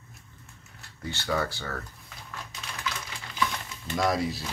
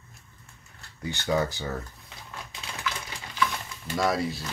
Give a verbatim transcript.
These stocks are not easy